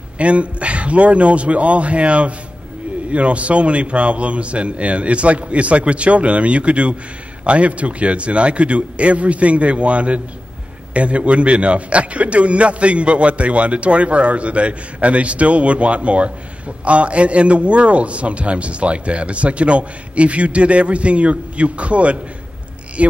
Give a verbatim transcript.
And Lord knows we all have, you know, so many problems, and, and it's like it's like with children. I mean, you could do, I have two kids, and I could do everything they wanted, and it wouldn't be enough. I could do nothing but what they wanted twenty-four hours a day, and they still would want more. Uh, and, and the world sometimes is like that. It's like, you know, if you did everything you you could, it